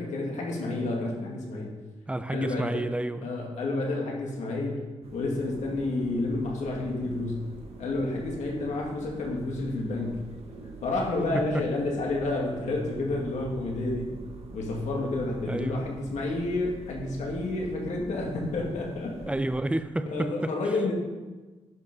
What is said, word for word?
كانت الحاج اسماعيل، اه كانت الحاج اسماعيل. على الحاج قال له بعتها، اسماعيل، ايوه. اه قال له بعتها الحاج اسماعيل، ولسه مستني يلم المحصول عشان يديني فلوس. قال له الحاج اسماعيل ده معاه فلوس اكتر من الفلوس اللي في البنك. فراح له بقى يا باشا يغلس عليه بقى بطريقته كده اللي هو الكوميديا دي، ويصفر له كده تحت ايده، ايوه حاج اسماعيل حاج اسماعيل فاكر انت؟ ايوه ايوه. فالراجل